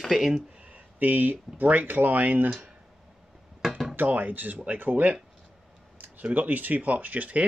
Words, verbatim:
fitting the brake line guides is what they call it. So we've got these two parts just here.